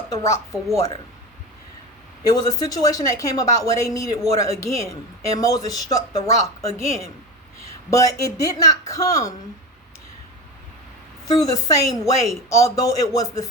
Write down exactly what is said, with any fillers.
the rock for water. It was a situation that came about where they needed water again, and Moses struck the rock again. But it did not come through the same way, although it was the